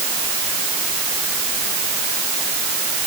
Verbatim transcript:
(no speech)